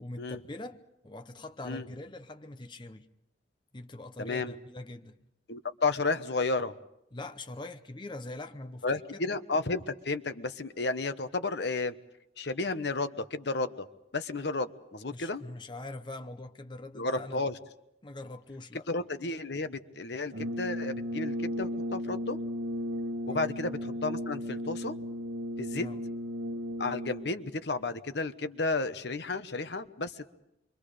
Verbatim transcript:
امم. ومتبله وهتتحط على امم. الجريل لحد ما تتشوي. دي بتبقى طريقه تمام. جميله جدا. متقطع شرايح صغيره. لا، شرايح كبيره زي لحم شرايح البفتيك كده. كبيره، اه فهمتك فهمتك، بس م- يعني هي تعتبر آه، شبيهه من الرده، كبده الرده بس من غير رد، مظبوط مش كده؟ مش عارف بقى موضوع كبده الرد ما ده، انا جربتهاش. ما جربتوش كبده لا. الرده دي اللي هي بت... اللي هي الكبده، بتجيب الكبده وتحطها في رده، وبعد كده اه. بتحطها مثلا في الطاسه في اه. الزيت على الجنبين، بتطلع بعد كده الكبده شريحه شريحه بس،